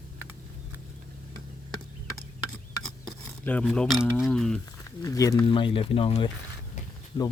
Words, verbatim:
เริ่มลมเย็นใหม่เลยพี่น้องเลยลม